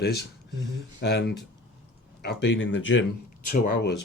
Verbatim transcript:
is, mm-hmm. and I've been in the gym two hours